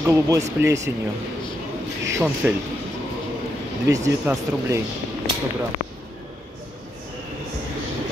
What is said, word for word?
Голубой с плесенью. Шонфельд. двести девятнадцать рублей. сто грамм.